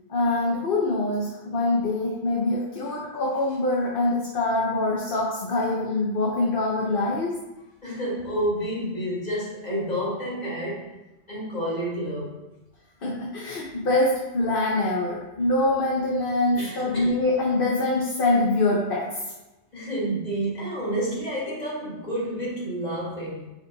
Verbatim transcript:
And who knows, one day maybe a cute cucumber and a Star Wars socks guy will walk into our lives. Oh, we will just adopt a cat and call it love. Best plan ever. Low maintenance, complete, and doesn't send weird texts. Deal. And honestly, I think I'm good with laughing.